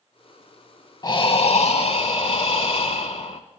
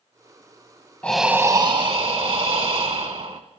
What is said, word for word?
(no speech)